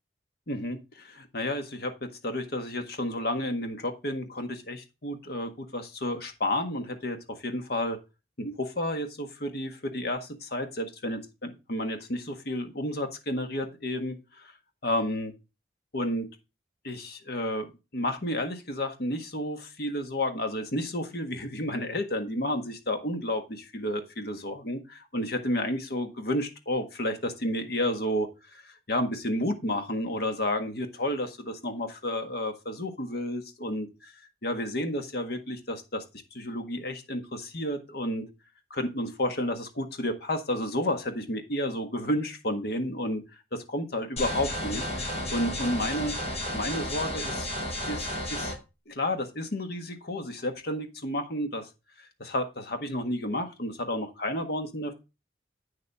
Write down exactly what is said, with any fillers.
Mhm. Na ja, also ich habe jetzt dadurch, dass ich jetzt schon so lange in dem Job bin, konnte ich echt gut äh, gut was zu sparen und hätte jetzt auf jeden Fall 'n Puffer jetzt so für die für die erste Zeit, selbst wenn jetzt wenn wenn man jetzt nicht so viel Umsatz generiert eben. Ähm, und ich, äh, mache mir ehrlich gesagt nicht so viele Sorgen. Also, jetzt nicht so viel wie wie meine Eltern, die machen sich da unglaublich viele viele Sorgen. Und ich hätte mir eigentlich so gewünscht, oh, vielleicht, dass die mir eher so, ja, 'n bisschen Mut machen oder sagen: „Hier, toll, dass du das noch mal ver äh, versuchen willst und ja, wir sehen das ja wirklich, dass dass dich Psychologie echt interessiert und könnten uns vorstellen, dass es gut zu dir passt.“ Also, so was hätte ich mir eher so gewünscht von denen und das kommt halt überhaupt nicht. Und und meine meine Sorge ist ist ist klar, das ist 'n Risiko, sich selbstständig zu machen. Das das ha das habe ich noch nie gemacht und das hat auch noch keiner bei uns in der